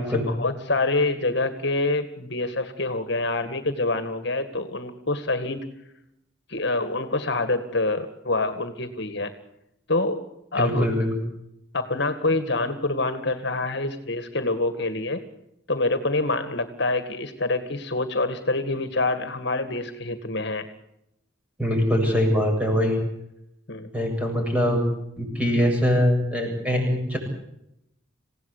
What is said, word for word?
से बहुत सारे जगह के बीएसएफ के हो गए, आर्मी के जवान हो गए, तो उनको शहीद कि- अ, उनको शहादत अ, हुआ उनकी हुई है। तो अब बिल्कुल बिल्कुल। अपना कोई जान कुर्बान कर रहा है इस देश के लोगों के लिए, तो मेरे को नहीं मान लगता है कि इस तरह की सोच और इस तरह के विचार हमारे देश के हित में है। बिल्कुल सही बात है, वही हम्म। एकदम मतलब कि ऐसा ए- ए-